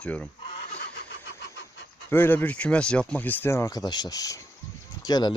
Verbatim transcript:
diyorum. Böyle bir kümes yapmak isteyen arkadaşlar gelelim.